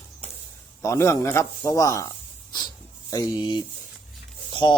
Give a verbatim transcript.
ต่อเนื่องนะครับเพราะว่าไอ้ท่อ